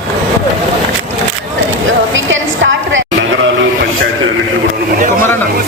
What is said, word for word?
we can start. నగరాలు పంచాయతీలు అన్నింటినీ కూడా